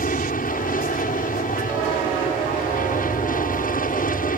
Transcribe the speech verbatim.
(no speech)